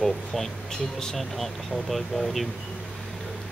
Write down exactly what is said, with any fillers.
four point two percent alcohol by volume.